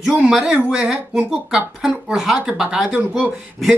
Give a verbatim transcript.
जो मरे हुए हैं उनको कफन उड़ा के बकायदे उनको भेज